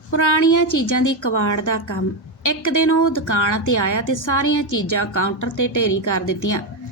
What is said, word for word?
ਪੁਰਾਣੀਆਂ ਚੀਜ਼ਾਂ ਦੀ ਕਬਾੜ ਦਾ ਕੰਮ। ਇੱਕ ਦਿਨ ਉਹ ਦੁਕਾਨ 'ਤੇ ਆਇਆ ਤੇ ਸਾਰੀਆਂ ਚੀਜ਼ਾਂ ਕਾਊਂਟਰ 'ਤੇ ਢੇਰੀ ਕਰ ਦਿੱਤੀਆਂ।